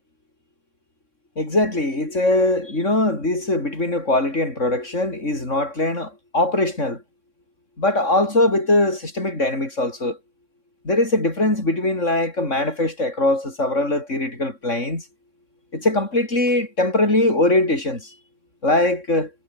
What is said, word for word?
Exactly. It's a, you know, this uh, between the quality and production is not an operational, but also with the systemic dynamics also. There is a difference between like a manifest across several theoretical planes. It's a completely temporally orientations. Like uh,